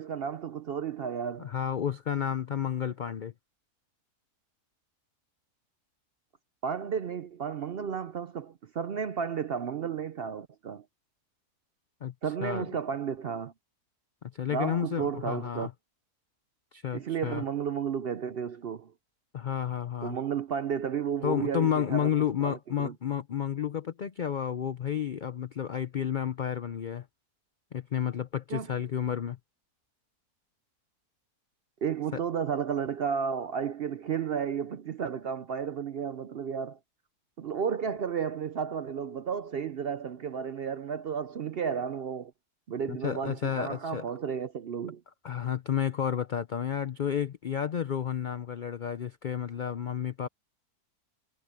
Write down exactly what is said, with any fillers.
उसका नाम तो कुछ और ही था यार। हाँ, उसका नाम था मंगल पांडे। पांडे नहीं, पा, मंगल नाम था उसका। सरनेम पांडे था, मंगल नहीं था उसका। अच्छा। सरनेम उसका पांडे था। अच्छा, लेकिन नाम हम कुछ सब, और था हाँ उसका। हाँ। अच्छा इसलिए अच्छा। अपन मंगलू मंगलू कहते थे उसको। हाँ हाँ वो हाँ। मंगल पांडे, तभी वो तो मूवी तो आई थी मंग, अठारह सौ मंगलू मंग, सत्तावन की मंग, कौन। मंग, मंगलू का पता है क्या हुआ? वो भाई अब मतलब आईपीएल में अंपायर बन गया है, इतने मतलब क्या? पच्चीस साल की उम्र में। एक वो स- चौदह साल का लड़का आईपीएल खेल रहा है, ये पच्चीस साल का अंपायर बन गया, मतलब यार। मतलब और क्या कर रहे हैं अपने साथ वाले लोग, बताओ सही जरा सबके बारे में यार, मैं तो अब सुन के हैरान हुआ हूँ। बड़े अच्छा दिनों बाद अच्छा। कि कहाँ कहाँ अच्छा। पहुंच रहे हैं सब लोग। हाँ, तो मैं एक और बताता हूँ यार, जो एक याद है रोहन नाम का लड़का, जिसके मतलब मम्मी पापा